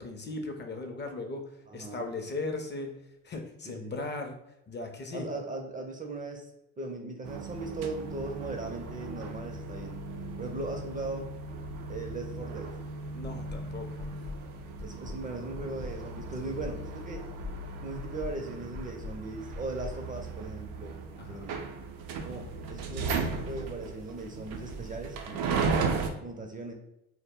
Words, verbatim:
principio, cambiar de lugar, luego Ajá. establecerse, Sí, sí, sí. sembrar, ya que ¿Has, has- sí. has- has visto alguna vez? Bueno, mi- mientras sean zombies todo- todos moderadamente normales está bien. Por ejemplo, ¿has jugado eh, Left four Dead? No, tampoco. Es, es un, bueno, es un juego de zombies, pues muy bueno. Siento que como ese tipo de variaciones donde hay zombies, o de las sofás, por ejemplo, por ejemplo, como ese, ese tipo de variaciones donde hay zombies especiales, como mutaciones.